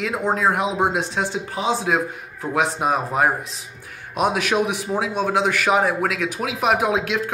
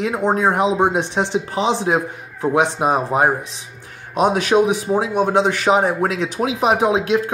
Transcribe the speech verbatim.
in or near Haliburton has tested positive for West Nile virus. On the show this morning, we'll have another shot at winning a twenty-five dollar gift card